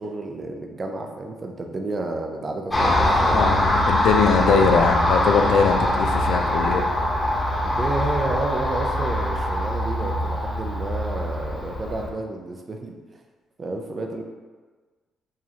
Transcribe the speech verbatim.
شغل الجامعة فاهم، فانت الدنيا متعبة خالص. اه الدنيا دايرة يعني يعتبر دايرة انت تلف فيها كل يوم. الدنيا هي اه وانا اصلا يعني الشغلانة دي بقت لحد ما بقت وجع دماغ بالنسبة لي فاهم، فبقيت